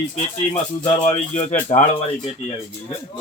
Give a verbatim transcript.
પેટીમાં સુધારો આવી ગયો છે, ઢાળ વાળી પેટી આવી ગઈ છે।